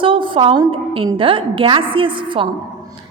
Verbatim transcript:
also found in the gaseous form.